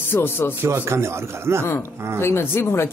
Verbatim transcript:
そうそうそう。凶悪観念はあるからな。うん。うん、今随分ほら